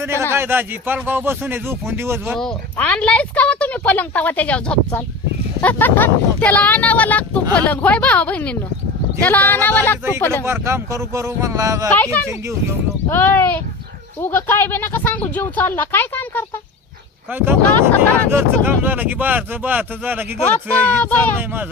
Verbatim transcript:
काय दाजी पलगाव बसून झोपून दिवसभर आणलायच का तुम्ही पलंग तवा त्याच्यावर झोपचाल त्याला आणावा लागतो पलंग होय भावा बहिणींनो त्याला आणावा लागतो पलंग काम करू करू म्हणला टेन्शन घेऊ घेऊ होय उग काय बे नका सांगू जीव चालला काय काम करता काय काम घरचं काम झालं की बाहेरचं बाहेरचं झालं की घरचं माझं